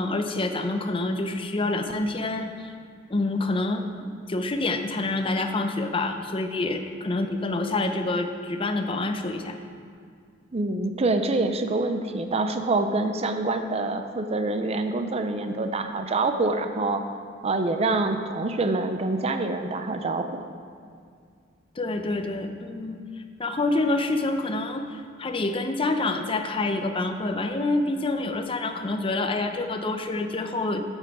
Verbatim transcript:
而且咱们可能就是需要两三天，嗯，可能九十点才能让大家放学吧，所以可能得跟楼下的这个值班的保安说一下。嗯，对，这也是个问题。到时候跟相关的负责人员、工作人员都打好招呼，然后呃，也让同学们跟家里人打好招呼。对对对，嗯，然后这个事情可能还得跟家长再开一个班会吧，因为毕竟有的家长可能觉得，哎呀，这个都是最后